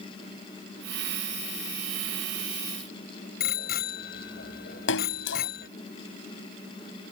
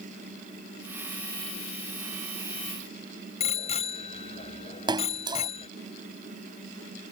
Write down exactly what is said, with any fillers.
(no speech)